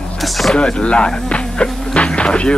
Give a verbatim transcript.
Good luck. A few